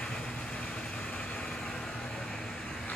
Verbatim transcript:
(no speech)